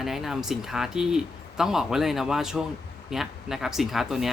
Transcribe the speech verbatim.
แนะนำสินค้าที่ต้องบอกไว้เลยนะว่าช่วงเนี้ยนะครับสินค้าตัวเนี้ย